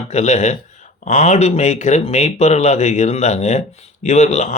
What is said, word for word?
நாட்களில் ஆடு மேய்க்கிற மேய்ப்பர்களாக இருந்தாங்க. இவர்கள்